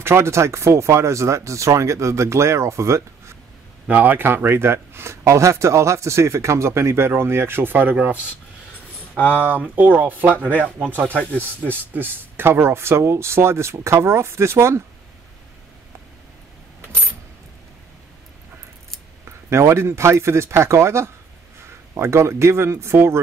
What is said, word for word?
I've tried to take four photos of that to try and get the, the glare off of it. No, I can't read that. I'll have to I'll have to see if it comes up any better on the actual photographs. Um, or I'll flatten it out once I take this, this, this cover off. So we'll slide this cover off, this one. Now I didn't pay for this pack either. I got it given for